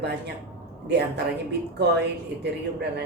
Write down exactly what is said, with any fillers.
banyak diantaranya Bitcoin, Ethereum dan lain